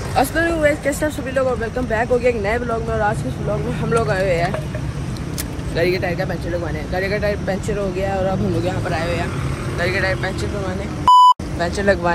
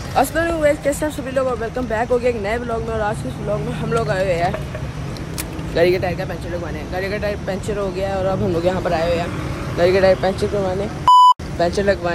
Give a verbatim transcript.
अस्सलाम वालेकुम, कैसे हैं सभी लोग और वेलकम बैक हो गया एक नए ब्लॉग में। और आज के इस ब्लॉग में हम लोग आए हुए हैं गाड़ी के टायर का पंचर लगवाने। गाड़ी का टायर पंचर हो गया और अब हम लोग यहाँ पर आए हुए हैं गाड़ी का टायर पंचर करवाने, पंचर लगवाने।